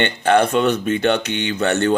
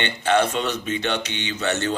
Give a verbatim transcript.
alpha plus beta की value